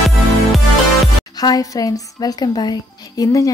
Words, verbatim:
Hi friends, welcome back.